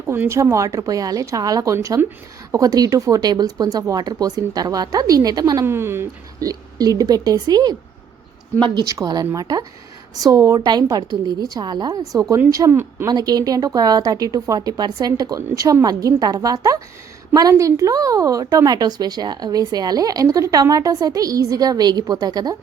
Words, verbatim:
కొంచెం వాటర్ పోయాలి, చాలా కొంచెం, ఒక three to four table spoons of water పోసిన తర్వాత దీన్ని అయితే మనం లిడ్ పెట్టేసి మగ్గించుకోవాలన్నమాట. సో టైం పడుతుంది ఇది చాలా. సో కొంచెం మనకేంటి అంటే ఒక థర్టీ టు ఫార్టీ పర్సెంట్ కొంచెం మగ్గిన తర్వాత మనం దీంట్లో టొమాటోస్ వేసే వేసేయాలి ఎందుకంటే టొమాటోస్ అయితే ఈజీగా వేగిపోతాయి కదా.